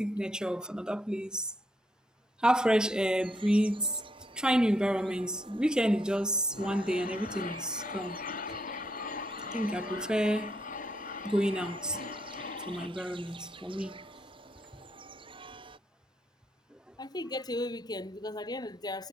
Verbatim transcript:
signature of another place, have fresh air, breathe, try new environments. Weekend is just one day and everything is gone. I think I prefer going out from my environment for me. I think get away weekend because at the end of the day, I've